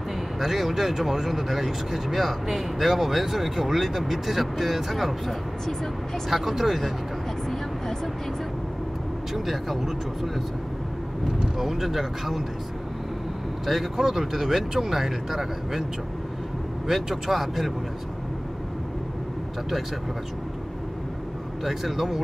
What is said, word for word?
네. 나중에 운전이 좀 어느 정도 내가 익숙해지면 네. 내가 뭐 왼손을 이렇게 올리든 밑에 잡든 상관없어요. 다 컨트롤이 되니까. 지금도 약간 오른쪽으로 쏠렸어요. 어, 운전자가 가운데 있어요. 자, 이렇게 코너 돌 때도 왼쪽 라인을 따라가요. 왼쪽 왼쪽 저 앞에를 보면서. 자, 또 엑셀 밟아주고 또 엑셀을 너무